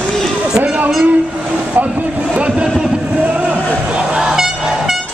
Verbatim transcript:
Et la rue, ensuite, la